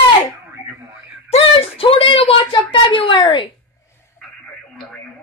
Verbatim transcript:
There's Tornado Watch of February!